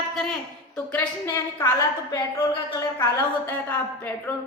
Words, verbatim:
बात करें तो कृष्ण यानी काला, तो पेट्रोल का कलर काला होता है, तो आप पेट्रोल